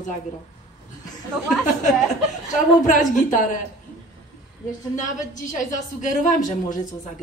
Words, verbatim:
zagra. No właśnie. Trzeba było brać gitarę. Jeszcze nawet dzisiaj zasugerowałem, że może co zagra.